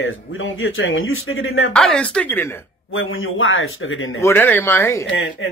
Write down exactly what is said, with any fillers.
We don't get chain. When you stick it in that box, I didn't stick it in there. Well, when your wife stuck it in there. Well, that ain't my hand. And, and